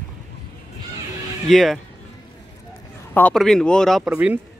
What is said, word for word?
ये है। हाँ प्रवीण, वो रहा प्रवीण।